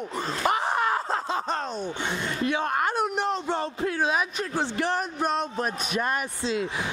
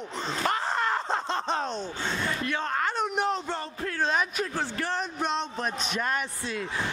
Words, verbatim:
Oh! Yo, I don't know, bro, Peter. That chick was good, bro, but Jesse.